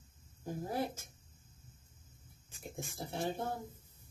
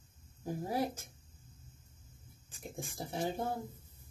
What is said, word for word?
All right, let's get this stuff added on.